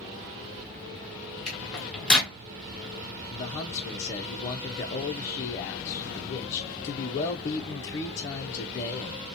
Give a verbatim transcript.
The huntsman said he wanted the old she-ass, the witch, to be well beaten three times a day